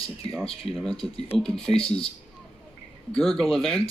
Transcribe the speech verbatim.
At the Austrian event at the Open Faces Gurgle event.